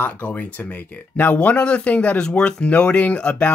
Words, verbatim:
not going to make it. Now, one other thing that is worth noting about